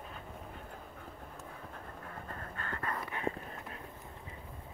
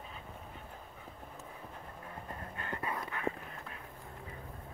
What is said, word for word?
(no speech)